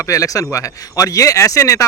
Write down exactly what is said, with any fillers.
पे इलेक्शन हुआ है और ये ऐसे नेता